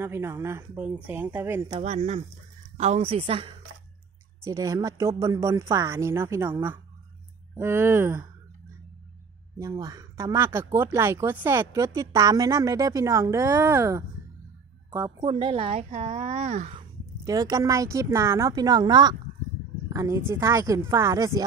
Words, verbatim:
นะพี่น้องนะเบิ่งแสงตะเว้นตะวันน้ำเอาสิซะจะได้มาจบบนบนฝ่านี่เนาะพี่น้องเนาะเออยังวะตามากกับกดไลค์กดแชร์กดติดตามให้น้ำเลยเด้อพี่น้องเด้อขอบคุณได้หลายค่ะเจอกันใหม่คลิปหน้าเนาะพี่น้องเนาะอันนี้สิท้ายขึ้นฝ่าได้สิ